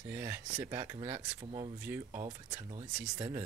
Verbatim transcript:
So yeah, sit back and relax for my review of tonight's EastEnders.